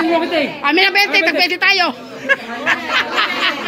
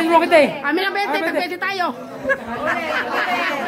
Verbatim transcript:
Amira Betty, tapete tayo.